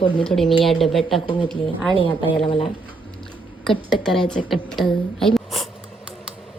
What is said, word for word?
फोडणी थोडी मी या डब्यात टाकून घेतली आणि आता याला मला कट्ट करायचं कट्ट.